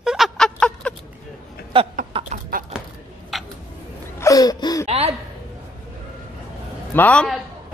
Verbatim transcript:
Dad? Mom? Dad?